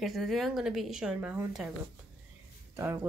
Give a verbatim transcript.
Okay, so today I'm going to be showing my whole entire room. Start with